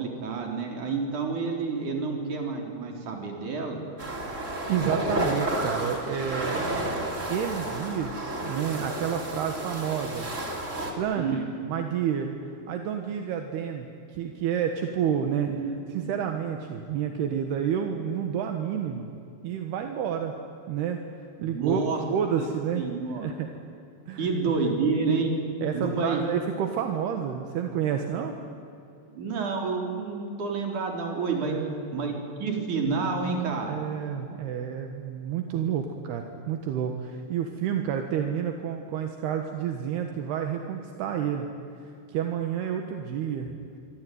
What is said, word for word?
complicado, né? Aí então ele, ele não quer mais, mais saber dela. Exatamente, cara. É, ele diz, né, aquela frase famosa, Frank, my dear, I don't give a damn, que, que é tipo, né, sinceramente, minha querida, eu não dou a mínima e vai embora, né? Ligou, foda-se, né? Que doideira, hein? Essa frase aí ficou famosa, você não conhece, não? Não, não tô lembrado não. Oi, mas, mas que final, hein, cara? É, é muito louco, cara, muito louco. E o filme, cara, termina com, com a Scarlett dizendo que vai reconquistar ele, que amanhã é outro dia.